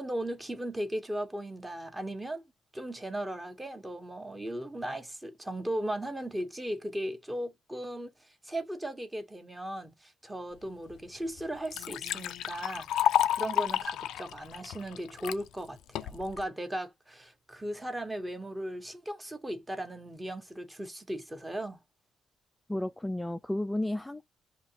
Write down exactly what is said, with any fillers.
"너 오늘 기분 되게 좋아 보인다." 아니면 좀 제너럴하게 "너 뭐 you look nice." 정도만 하면 되지 그게 쪼끔 세부적이게 되면 저도 모르게 실수를 할 수 있으니까 그런 거는 가급적 안 하시는 게 좋을 것 같아요. 뭔가 내가 '그 사람의 외모를 신경 쓰고 있다.'라는 뉘앙스를 줄 수도 있어서요. 그렇군요. 그 부분이 한